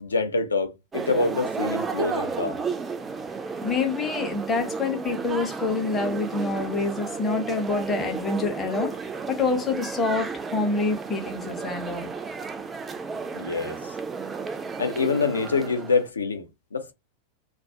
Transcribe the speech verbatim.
gentle talk. Maybe that's why the people was fall in love with Norway. It's not about the adventure alone, but also the soft, homely feelings and all. Yes. And even the nature gives that feeling. The